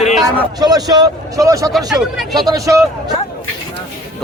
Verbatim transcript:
ষোলোশো ষোলো সতেরোশো সতেরোশো